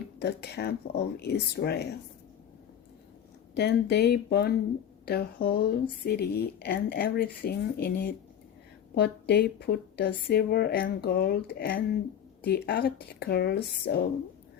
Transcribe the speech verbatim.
the camp of Israel. Then they burned the whole city and everything in it, but they put the silver and gold and the articles of